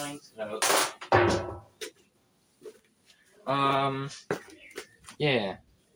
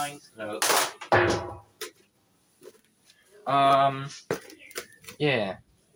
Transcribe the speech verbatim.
So, um, yeah.